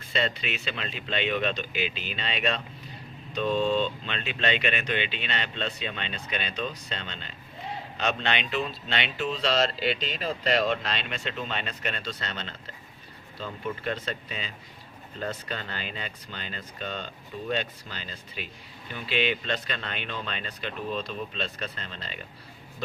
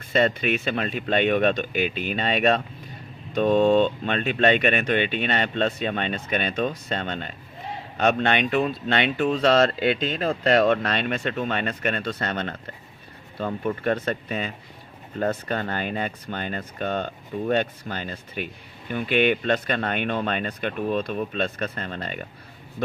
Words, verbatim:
Three से multiply होगा तो एटीन आएगा, तो मल्टीप्लाई करें तो एटीन आए, प्लस या माइनस करें तो सेवन आए। अब nine to nine twos are eighteen होता है और नाइन में से टू माइनस करें तो सेवन आता है, तो हम पुट कर सकते हैं प्लस का नाइन एक्स माइनस का टू एक्स माइनस थ्री, क्योंकि प्लस का नाइन हो माइनस का टू हो तो वो प्लस का सेवन आएगा।